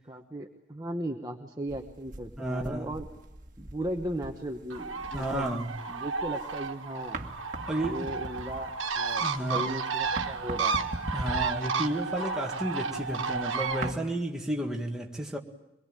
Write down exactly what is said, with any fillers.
काफी। हाँ नहीं, काफी सही एक्टिंग करता है हाँ और पूरा एकदम नेचुरल कि मतलब हाँ। देख के लगता है कि हाँ और ये ये बंदा है, सही में हाँ इसके साथ ऐसा हो रहा है। हाँ, ये टीवीएफ वाले कास्टिंग भी अच्छी करते हैं, मतलब ऐसा नहीं कि किसी को भी ले लें, अच्छे से